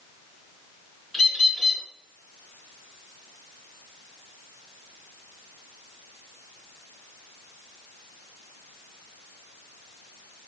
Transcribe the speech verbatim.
(no speech)